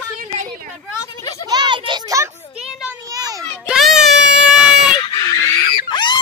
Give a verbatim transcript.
stand right here. We're all gonna get. Yeah, just come stand on the end. Bye.